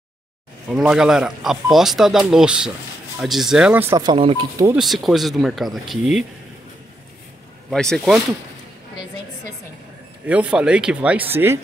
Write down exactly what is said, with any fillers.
Vamos lá, galera. Aposta da louça. A Gisela está falando que todas essas coisas do mercado aqui vai ser quanto? trezentos e sessenta. Eu falei que vai ser